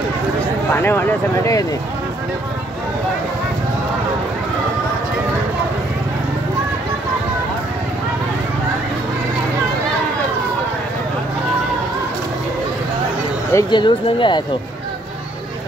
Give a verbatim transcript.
भाने-भाने समेटे ini. एक जुलूस लेंगे आया तो